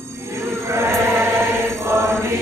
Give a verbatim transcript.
You pray for me.